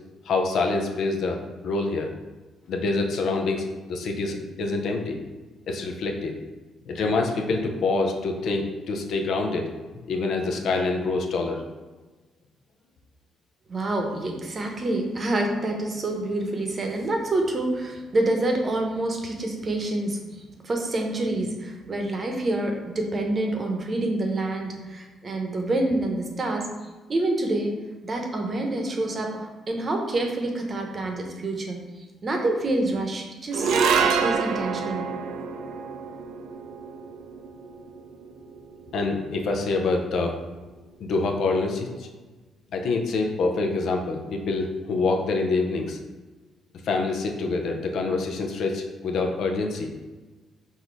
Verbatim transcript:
how silence plays the role here. The desert surroundings the cities isn't empty, it's reflective. It reminds people to pause, to think, to stay grounded, even as the skyline grows taller. Wow, exactly. That is so beautifully said, and that's so true. The desert almost teaches patience for centuries, where life here depended on reading the land and the wind and the stars. Even today, that awareness shows up in how carefully Qatar plans its future. Nothing feels rushed, it just feels intentional. And if I say about the Doha Corner Siege, I think it's a perfect example. People who walk there in the evenings, the families sit together, the conversations stretch without urgency.